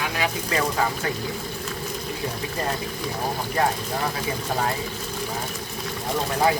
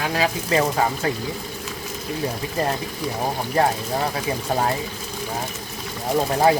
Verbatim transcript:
อันนี้พริกเบลสามสีพริกเหลืองพริกแดงพริกเขียวหอมใหญ่แล้วก็กระเทียมสไลด์นะแล้วลงไปไล่